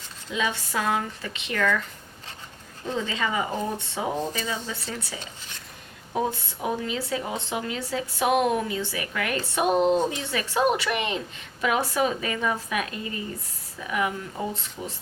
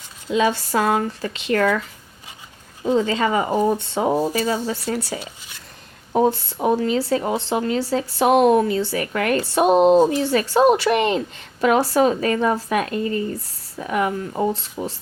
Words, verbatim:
Love Song, The Cure. Ooh, they have an old soul. They love listening to old old music, old soul music, soul music, right? Soul music, Soul Train. But also they love that eighties um, old school stuff.